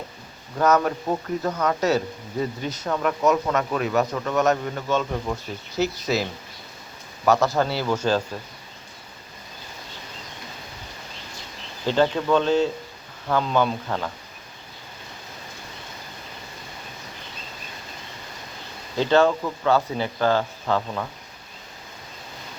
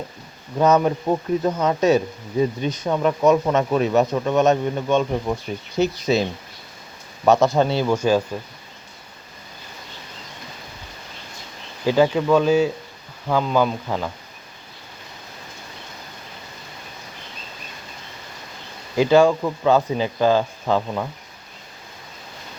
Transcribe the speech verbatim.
গ্রামের প্রকৃত হাটের যে দৃশ্য আমরা কল্পনা করি বা ছোটোবেলায় বিভিন্ন গল্পে পড়ছি, ঠিক সেম। বাতাসা নিয়ে বসে আছে, এটাকে বলে হাম্মামখানা। এটাও খুব প্রাচীন একটা স্থাপনা।